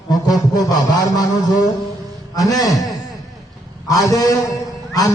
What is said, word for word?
હું ખૂબ ખૂબ આભાર માનું છું અને આજે